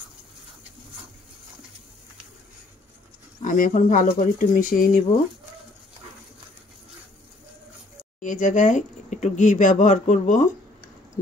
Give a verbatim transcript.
আমি এখন ভালো করে একটু মিশিয়ে নিব। এই জায়গায় একটু ঘি ব্যবহার করব।